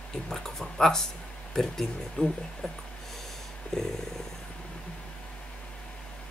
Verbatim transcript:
il Marco Van Basten, per dirne due, ecco. Eh,